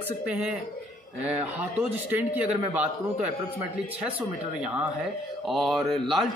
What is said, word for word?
देख सकते हैं हाथोज स्टैंड की अगर मैं बात करूं तो अप्रोक्सीमेटली छह सौ मीटर यहाँ है और लाल